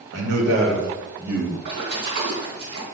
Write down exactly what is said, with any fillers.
I know that of you.